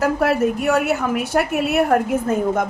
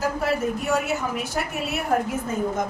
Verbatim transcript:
खत्म कर देगी और ये हमेशा के लिए हरगिज़ नहीं होगा।